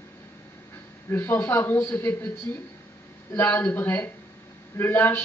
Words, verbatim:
Le fanfaron se fait petit, l'âne brai, le lâche